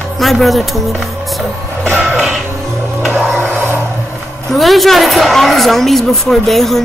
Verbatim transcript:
My brother told me that, so. We're gonna try to kill all the zombies before day hunt.